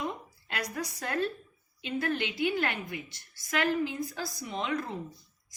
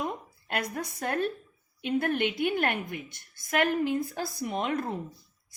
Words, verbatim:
as the cell in the Latin language. Cell means a small room.